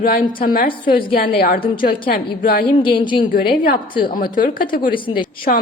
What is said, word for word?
İbrahim Tamer Sözgen'de yardımcı hakem, İbrahim Genc'in görev yaptığı amatör kategorisinde şampiyon